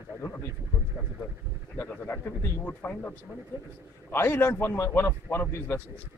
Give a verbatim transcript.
I don't know if you would consider that as an activity. You would find out so many things. I learned one, one of one of these lessons.